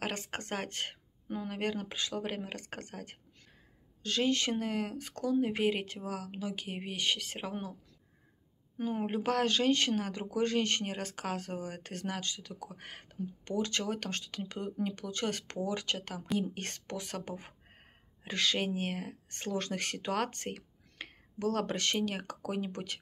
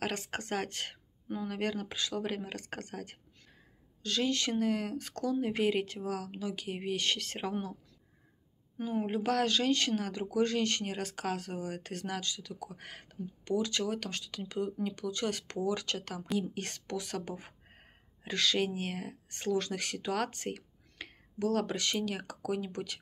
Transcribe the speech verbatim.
рассказать. Ну, наверное, пришло время рассказать. Женщины склонны верить во многие вещи все равно. Ну, любая женщина о другой женщине рассказывает и знает, что такое там, порча, ой, там что-то не получилось, порча, там, одним из способов решения сложных ситуаций было обращение к какой-нибудь